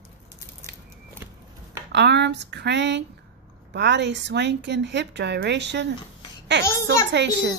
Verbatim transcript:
Arms crank, body swanking, hip gyration, exaltation.